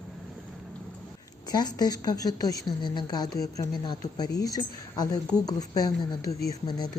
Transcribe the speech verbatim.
Ця стежка вже точно не нагадує променад у Парижі, але Google впевнено довів мене до